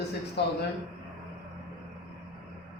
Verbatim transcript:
six thousand